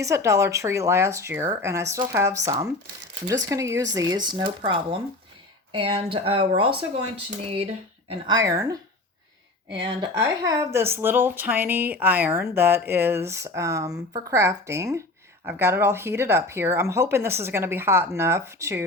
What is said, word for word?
these at Dollar Tree last year, and I still have some. I'm just going to use these, no problem. And uh, we're also going to need an iron. And I have this little tiny iron that is um, for crafting. I've got it all heated up here. I'm hoping this is going to be hot enough to